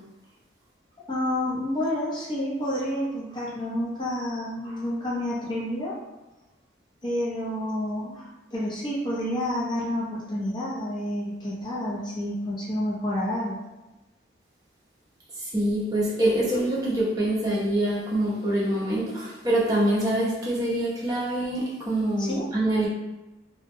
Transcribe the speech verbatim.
Ah, bueno, sí, podría intentarlo. Nunca, nunca me he atrevido, pero, pero sí, podría darle una oportunidad, a ver qué tal, a ver si consigo mejorar algo. Sí, pues e- eso es lo que yo pensaría como por el momento, pero también sabes que sería clave como ¿Sí? analizar.